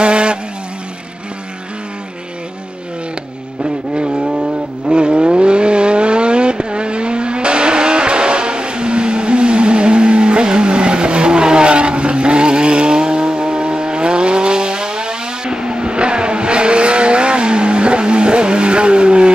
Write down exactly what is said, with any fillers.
(no speech)